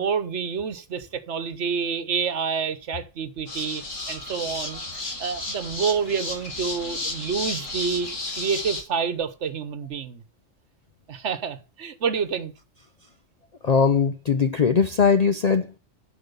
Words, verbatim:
more we use this technology, A I, Chat G P T, and so on, uh, the more we are going to lose the creative side of the human being. What do you think? Um, to the creative side, you said?